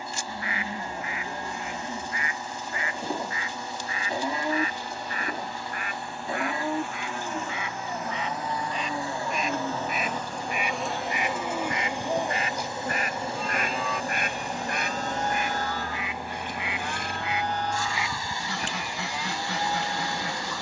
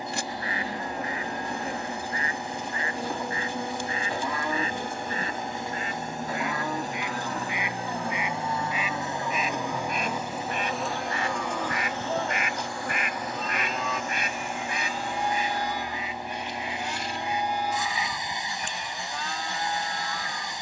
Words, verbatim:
(no speech)